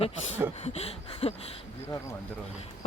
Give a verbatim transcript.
일하러 만들어야 돼.